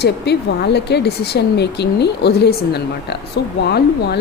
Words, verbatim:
చెప్పి వాళ్ళకే decision మేకింగ్ని వదిలేసిందనమాట. So వాళ్ళు వాళ్ళ